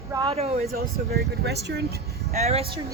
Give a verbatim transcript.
Rado is also a very good restaurant. Uh, restaurant